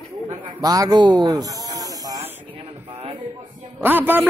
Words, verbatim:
Bagus. Delapan